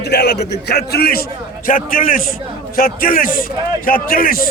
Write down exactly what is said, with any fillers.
সাতচল্লিশ সাতচল্লিশ সাতচল্লিশ সাতচল্লিশ